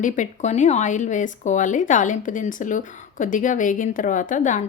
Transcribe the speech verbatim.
పెట్టుకొని ఆయిల్ వేసుకోవాలి. తాలింపు దినుసులు కొద్దిగా వేగిన తర్వాత దాంట్లో